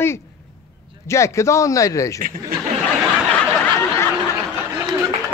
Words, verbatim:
Jack, dan nejlezen.